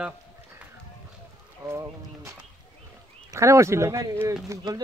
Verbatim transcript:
খারাপ করছিল।